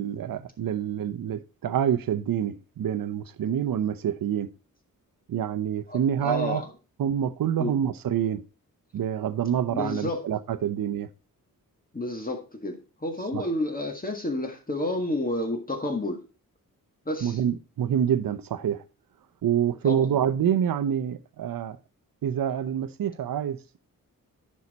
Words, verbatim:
لل للتعايش الديني بين المسلمين والمسيحيين، يعني في النهاية آه، هم كلّهم ب مصريين، بغض النظر عن بالضبط. الاختلافات الدينية. بالضبط كده. هو فهو صح. الأساس الاحترام و والتقبُّل، بس. مهم مهم جدًا صحيح. وفي طبعًا. موضوع الدين يعني آآ إذا المسيحي عايز